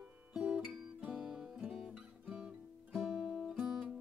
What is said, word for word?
(no speech)